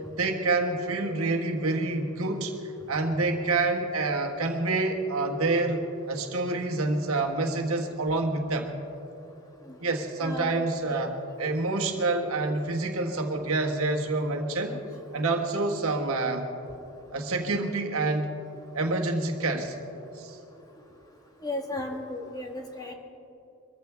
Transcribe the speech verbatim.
they can feel really very good, and they can uh, convey uh, their uh, stories and uh, messages along with them. Yes, sometimes uh, emotional and physical support, yes, as you have mentioned, and also some uh, uh, security and emergency cares. Yes, I'm totally understand.